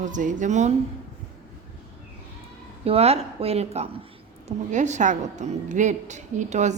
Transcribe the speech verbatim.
যেমন you R welcome, তোমাকে স্বাগতম। গ্রেট, ইট ওয়াজ